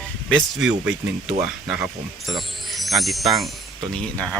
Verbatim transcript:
Best View ไปอีกหนึ่งตัวนะครับผมสำหรับการติดตั้งตัวนี้นะครับ